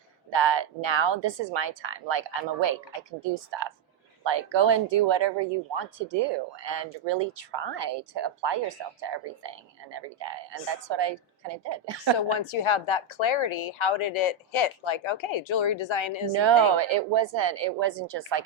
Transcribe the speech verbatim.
that now this is my time. Like, I'm awake, I can do stuff. Like, go and do whatever you want to do and really try to apply yourself to everything and every day. And that's what I kind of did. So once you had that clarity, how did it hit? Like, okay, jewelry design is No, it wasn't. It wasn't just like